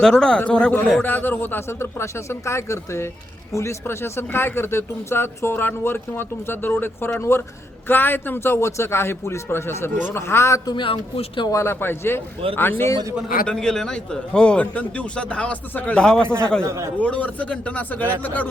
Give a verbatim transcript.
दरोडा दरोडा जर होत असेल तर प्रशासन काय करतंय, पोलीस प्रशासन काय करतंय, तुमचा चोरांवर किंवा तुमचा दरोडेखोरांवर काय तुमचा वचक आहे पोलीस प्रशासन म्हणून हा तुम्ही अंकुश ठेवायला पाहिजे. आणि पण गंटन गेले ना इथं, गंटन दिवसा दहा वाजता सकाळी दहा वाजता सकाळी रोडवरचं गंटन असं गळ्यातलं काढून